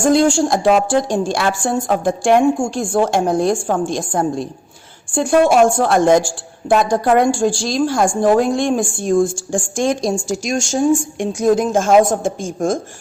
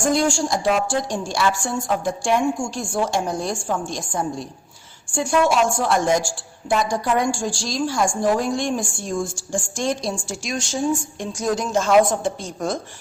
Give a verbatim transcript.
Resolution adopted in the absence of the ten Kuki-Zo M L As from the Assembly. Sitho also alleged that the current regime has knowingly misused the state institutions, including the House of the People,